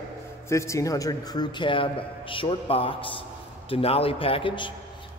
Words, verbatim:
fifteen hundred crew cab short box Denali package.